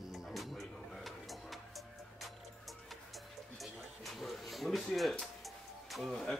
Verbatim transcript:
Mm-hmm. Let me see that. Uh,